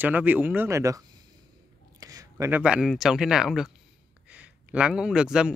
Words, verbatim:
cho nó bị uống nước là được. Còn các bạn trồng thế nào cũng được. Lắng cũng được, dâm